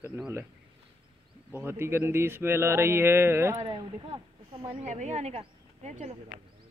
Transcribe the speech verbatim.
करने वाला है। बहुत ही गंदी स्मेल आ रही है। है भैया आने का। चलो